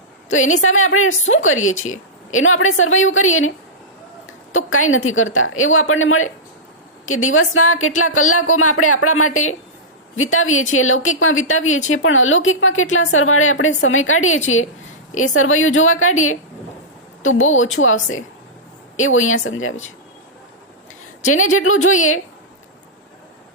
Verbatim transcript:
તો એની સામે આપણે શું કરીએ છીએ, એનો આપણે સર્વાઈવ કરીએ ને તો કાંઈ નથી કરતા એવું આપણને મળે કે દિવસના કેટલા કલાકોમાં આપણે આપણા માટે વિતાવીએ છીએ, લૌકિકમાં વિતાવીએ છીએ, પણ અલૌકિકમાં કેટલા સરવાળે આપણે સમય કાઢીએ છીએ એ સર્વાઈવ જોવા કાઢીએ તો બહુ ઓછું આવશે એવું અહીંયા સમજાવે છે. જેને જેટલું જોઈએ